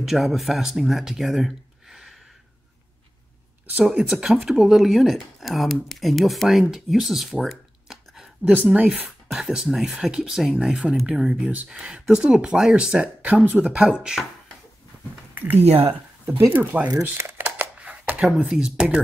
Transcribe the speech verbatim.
job of fastening that together. So it's a comfortable little unit, um, and you'll find uses for it. This knife, this knife, I keep saying knife when I'm doing reviews. This little pliers set comes with a pouch. The, uh, the bigger pliers come with these bigger